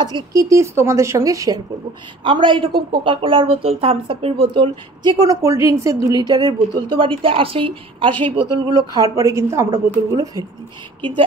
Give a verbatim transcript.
আজকে কী টিপস তোমাদের সঙ্গে শেয়ার করব। আমরা এরকম কোকা কোলার বোতল, থামস আপের বোতল, যে কোনো কোল্ড ড্রিঙ্কসের দু লিটারের বোতল তো বাড়িতে আসেই, আর সেই বোতলগুলো খাওয়ার পরে কিন্তু আমরা বোতলগুলো ফেলে দিই। কিন্তু